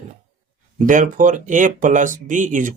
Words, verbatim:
Therefore, A plus B is